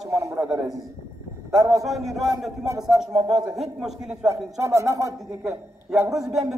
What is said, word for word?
شما برادر عزیز. دروازه‌های نیروی امنیتی ما به سر شما بازه، هیچ مشکلی وقت ان شاء الله نخواهد دیدین که یک روز بیایم